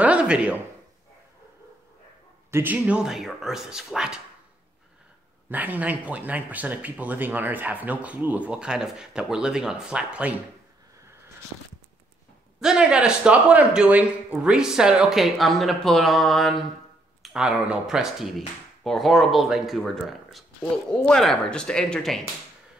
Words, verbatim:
Another video. Did you know that your Earth is flat? ninety-nine point nine percent of people living on Earth have no clue of what kind of, that we're living on a flat plane. Then I gotta stop what I'm doing, reset it. Okay, I'm gonna put on, I don't know, Press T V or Horrible Vancouver Drivers. Well, whatever, just to entertain.